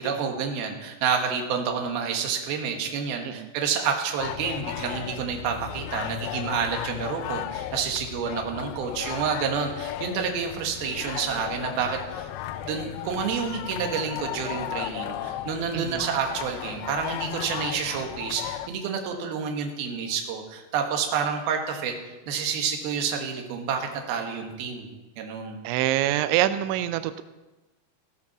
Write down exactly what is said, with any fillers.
Ako ganyan, nakaka-rebound ako ng maayos sa scrimmage ganyan. Mm. Pero sa actual game biglang hindi ko na ipapakita, nagiging maalat yung laro ko, nasisigawan ako ng coach, yung mga gano'n. Yun talaga yung frustration sa akin na bakit dun kung ano yung ikinagaling ko during training, nung nandun na Mm. sa actual game parang hindi ko siya nai-sho-showcase, hindi ko natutulungan yung teammates ko. Tapos parang part of it, nasisisi ko yung sarili kung bakit natalo yung team, gano'n. Eh, eh ano naman yung natutu